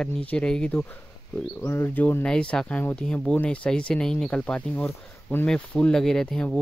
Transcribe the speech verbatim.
नीचे रहेगी तो जो नई शाखाएं होती हैं वो नहीं सही से नहीं निकल पाती और उनमें फूल लगे रहते हैं वो